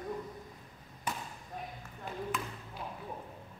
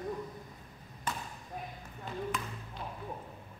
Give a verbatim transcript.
加油！加油！好，过。